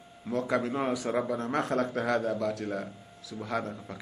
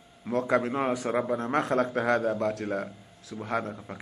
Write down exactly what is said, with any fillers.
mbokkam yi noonu sa rabbana ma xalaqta hada batila subhanaka